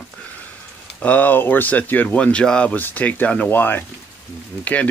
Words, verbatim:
Oh, Orseth, you had one job, was to take down the Y. You can't do